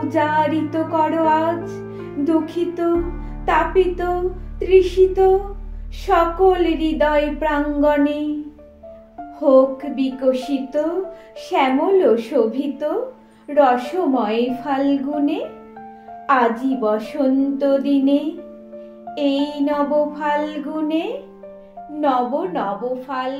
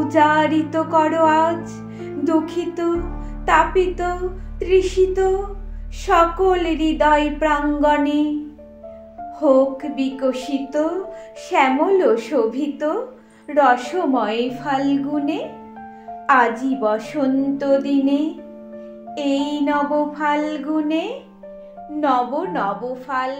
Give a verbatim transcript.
জারিত করো আজ দুঃখিত তাপিত তৃষিত সকল হৃদয় প্রাঙ্গণে। হোক বিকশিত শ্যামল শোভিত রসময় ফাল্গুনে। আজি বসন্ত দিনে এই নব ফাল্গুনে, নব নব ফাল